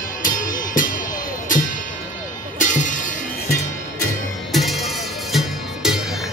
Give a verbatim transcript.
(no speech)